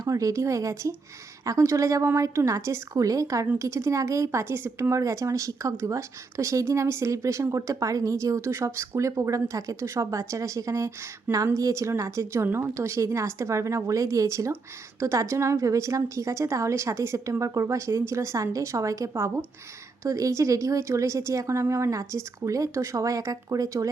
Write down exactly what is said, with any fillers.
এখন রেডি হয়ে গেছি, এখন চলে যাব আমার একটু নাচের স্কুলে। কারণ কিছুদিন আগেই পাঁচই সেপ্টেম্বর গেছে, মানে শিক্ষক দিবস। তো সেই দিন আমি সেলিব্রেশন করতে পারিনি, যেহেতু সব স্কুলে প্রোগ্রাম থাকে। তো সব বাচ্চারা সেখানে নাম দিয়েছিল নাচের জন্য, তো সেই দিন আসতে পারবে না বলেই দিয়েছিল। তো তার জন্য আমি ভেবেছিলাম ঠিক আছে তাহলে সাতই সেপ্টেম্বর করবো, সেদিন ছিল সানডে, সবাইকে পাবো। তো এই যে রেডি হয়ে চলে এসেছি এখন আমি আমার নাচের স্কুলে। তো সবাই এক এক করে চলে